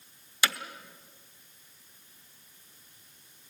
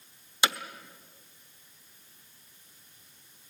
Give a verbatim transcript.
(no speech)